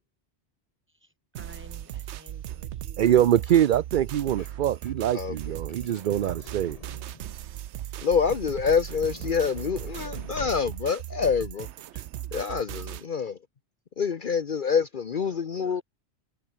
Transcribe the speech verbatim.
Hey, yo, my kid, I think he want to fuck. He likes okay. you, yo. He just don't know how to say it. No, I'm just asking if she had music. No, bro. All right, bro. Yeah, I just, no. You can't just ask for music moves.